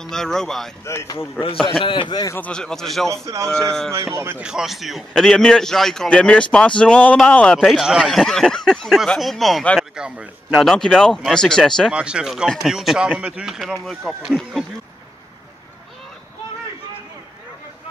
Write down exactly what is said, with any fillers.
Een uh, Robai. Nee, dat zijn even het enige wat we, wat we zelf... Wat er nou eens uh, even mee man met die gasten, joh. Ja, die hebben meer, die hebben meer sponsors dan allemaal, uh, Peet. Ja. Kom even op, man. Bij de kamer. Nou, dankjewel maak en succes, hè. Maak ze even kampioen samen met Huug en dan uh, kappen.